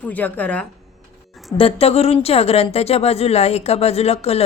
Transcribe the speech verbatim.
पूजा करा। दत्तगुरूंच्या ग्रंथाच्या बाजूला एका बाजूला कलश